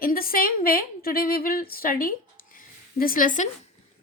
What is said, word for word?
In the same way, today we will study this lesson